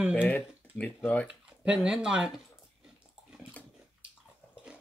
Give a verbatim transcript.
เผ็ดนิดหน่อยเผ็ดนิดหน่อย